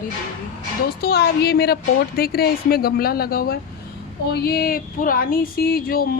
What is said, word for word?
दोस्तों आप ये मेरा पॉट देख रहे हैं, इसमें गमला लगा हुआ है और ये पुरानी सी जो